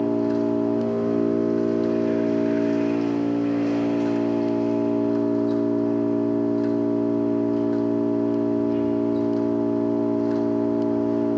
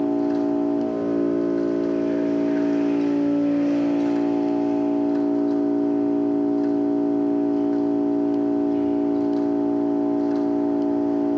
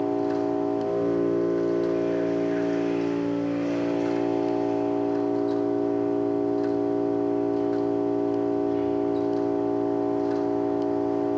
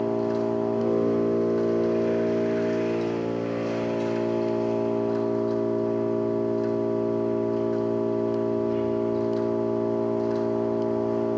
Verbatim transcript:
(no speech)